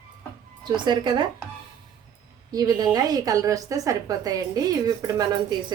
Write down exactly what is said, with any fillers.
చూసారు కదా, ఈ విధంగా ఈ కలర్ వస్తే సరిపోతాయండి. ఇవి ఇప్పుడు మనం తీసే